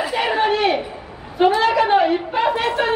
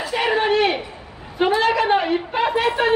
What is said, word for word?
しているのに、その中の いちパーセント に